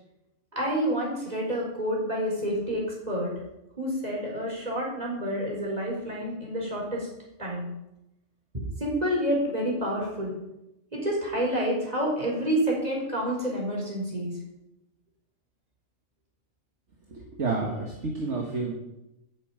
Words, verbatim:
I once read a quote by a safety expert who said a short number is a lifeline in the shortest time. Simple yet very powerful. It just highlights how every second counts in emergencies. Yeah, speaking of him,